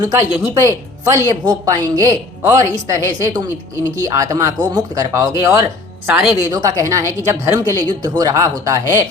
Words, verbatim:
उनका यहीं पे फल ये भोग पाएंगे और इस तरह से तुम इनकी आत्मा को मुक्त कर पाओगे। और सारे वेदों का कहना है कि जब धर्म के लिए युद्ध हो रहा होता है